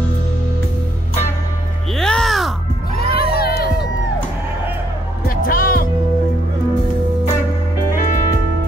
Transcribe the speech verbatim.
Yeah! Yeah, Tom!